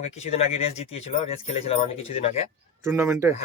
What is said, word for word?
কিছুদিন আগে race জিতিয়েছিল, race খেলেছিলাম আমি কিছুদিন আগে টুর্নামেন্টে।